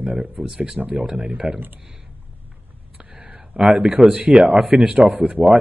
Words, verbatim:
that it was fixing up the alternating pattern. Uh, because here I finished off with white.